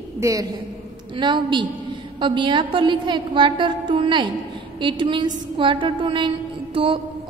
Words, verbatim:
There है। Now B, अब यहाँ पर लिखा है quarter to nine, it means quarter to nine, तो